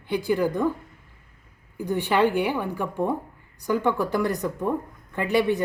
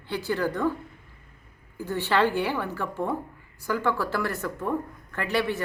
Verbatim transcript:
ಹೆಚ್ಚಿರೋದು. ಇದು ಶಾವಿಗೆ ಒಂದು ಕಪ್ಪು, ಸ್ವಲ್ಪ ಕೊತ್ತಂಬರಿ ಸೊಪ್ಪು, ಕಡಲೆ ಬೀಜ